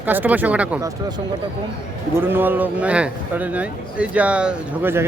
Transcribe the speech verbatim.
customer সংখ্যাটা কম customer সংখ্যাটা কম গরু নেওয়ার লোক নাই তাদের নাই এই যা ঝোঁকে